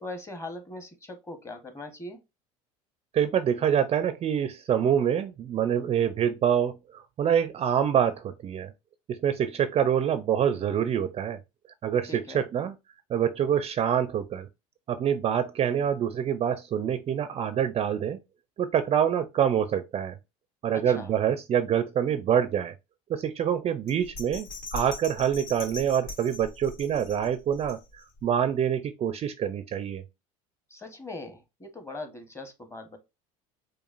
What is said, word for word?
तो ऐसे हालत में शिक्षक को क्या करना चाहिए? कई बार देखा जाता है ना कि समूह में माने ये भेदभाव होना एक आम बात होती है। इसमें शिक्षक का रोल ना बहुत ज़रूरी होता है। अगर ठीक है। शिक्षक ना बच्चों को शांत होकर अपनी बात कहने और दूसरे की बात सुनने की ना आदत डाल दें, तो टकराव ना कम हो सकता है। और अगर अच्छा। बहस या गलतफहमी बढ़ जाए, तो शिक्षकों के बीच में आकर हल निकालने और सभी बच्चों की ना राय को ना मान देने की कोशिश करनी चाहिए। सच में ये तो बड़ा दिलचस्प बात